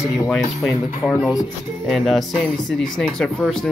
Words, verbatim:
City Lions playing the Cardinals, and uh, Sandy City Snakes are first in